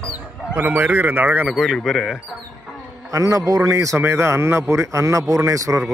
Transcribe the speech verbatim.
இப்போ நம்ம இருக்கிற இந்த அழகான கோயிலுக்கு பேர் அன்னபூர்ணி சமேத அன்னபூரி அன்னபூர்ணேஸ்வரர் கோயில்.